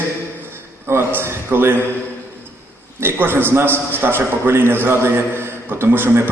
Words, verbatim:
от, коли і кожен з нас, старше покоління, згадує, тому що ми